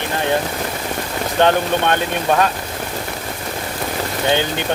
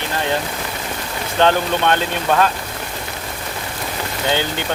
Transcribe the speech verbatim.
Ayan, mas lalong lumalim yung baha dahil hindi pa